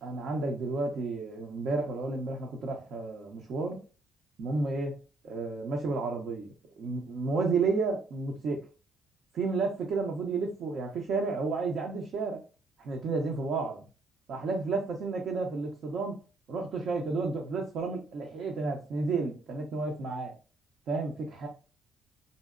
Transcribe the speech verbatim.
انا عندك دلوقتي امبارح ولا اول امبارح انا كنت رايح آه، مشوار. المهم ايه، آه، ماشي بالعربيه، م- موازي ليا موتوسيكل، في ملف كده المفروض يلفه، يعني في شارع هو عايز يعدي الشارع، احنا الاتنين لازقين في بعض، راح لف لفه سنه كده في الاكسدام، رحت شايط دوت رحت داس فرامل، لحقت نفسي نزلت تنيتني واقف معاه. فاهم فيك حق.